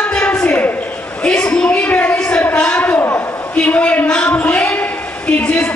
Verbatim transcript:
इस गूंगी बहरी सरकार को कि वो ये ना भूले कि जिस